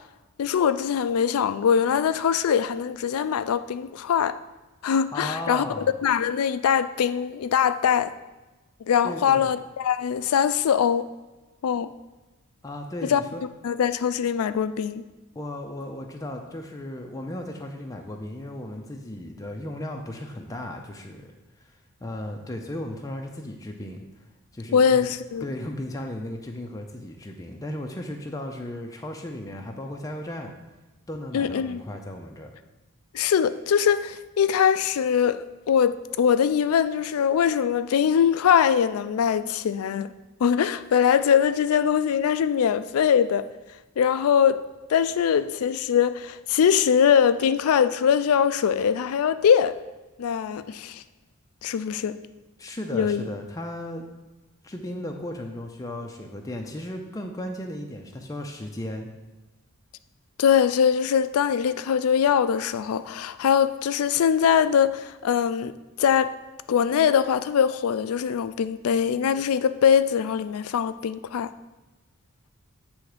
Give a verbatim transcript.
其实我之前没想过，原来在超市里还能直接买到冰块，然后我就哦，买了那一袋冰，一大袋，然后花了对对大概三四欧。哦，啊，对不知道你说。你有没有在超市里买过冰？我我我知道，就是我没有在超市里买过冰，因为我们自己的用量不是很大，就是，呃，对，所以我们通常是自己制冰，就是我也用，对，是。用冰箱里的那个制冰盒自己制冰。但是我确实知道是超市里面，还包括加油站都能买到冰嗯嗯。块，在我们这儿。是的，就是一开始我我的疑问就是为什么冰块也能卖钱？我本来觉得这件东西应该是免费的，然后但是其实其实冰块除了需要水，它还要电，那是不是是的，有一是的，它制冰的过程中需要水和电，其实更关键的一点是它需要时间。对，所以就是当你立刻就要的时候，还有就是现在的，嗯，在国内的话特别火的就是那种冰杯，应该就是一个杯子，然后里面放了冰块。